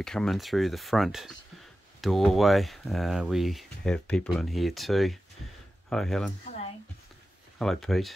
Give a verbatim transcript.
Coming through the front doorway, uh, we have people in here too. Hello Helen. Hello. Hello Pete.